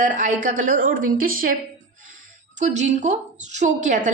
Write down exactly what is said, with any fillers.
आई का कलर और विंग के शेप को जिनको शो किया था।